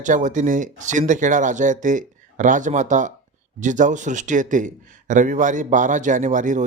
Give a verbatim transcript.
च्या वतीने सिंदखेडा राजा येथे राजमाता जिजाऊ सृष्टी येथे रविवारी बारा जानेवारी रोजी